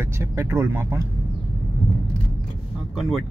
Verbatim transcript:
છે પેટ્રોલમાં પણ કન્વર્ટ